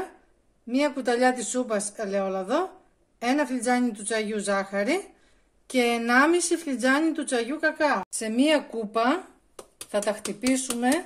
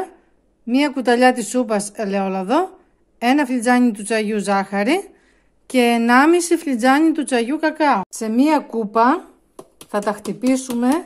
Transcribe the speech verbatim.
μία κουταλιά της σούπας ελαιόλαδο, ένα φλιτζάνι του τσαγιού ζάχαρη και ενάμιση φλιτζάνι του τσαγιού κακάο. Σε μία κούπα θα τα χτυπήσουμε